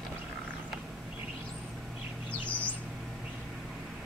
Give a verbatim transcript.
(no speech)